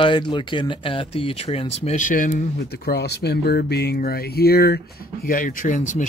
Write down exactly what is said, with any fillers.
Looking at the transmission with the cross member being right here, you got your transmission